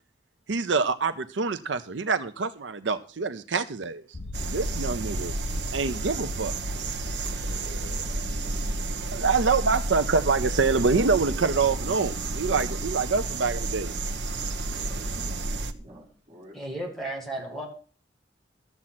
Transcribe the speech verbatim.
He's an opportunist cusser. He's not gonna cuss around adults. You gotta just catch his ass. This young nigga ain't give a fuck. I know my son cuss like a sailor, but he know when to cut it off and on. He like he like us from back in the day. Yeah, your parents had to walk.